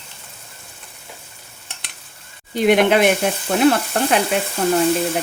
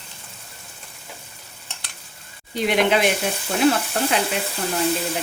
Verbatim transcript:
ఈ విధంగా వేసేసుకొని మొత్తం కలిపేసుకుందామండి. ఈ విధంగా